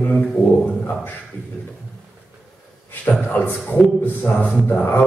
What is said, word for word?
Ohren abspielten. Statt als Gruppe saßen da